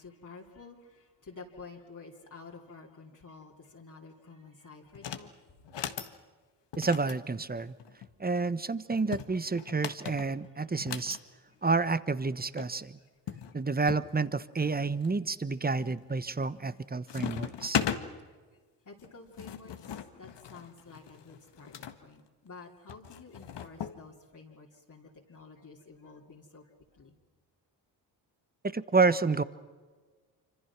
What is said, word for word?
too powerful to the point where it's out of our control. That's another common sci-fi trope. It's a valid concern, and something that researchers and ethicists are actively discussing. The development of A I needs to be guided by strong ethical frameworks. Ethical frameworks, that sounds like a good starting point. But how do you enforce those frameworks when the technology is evolving so quickly? It requires ongoing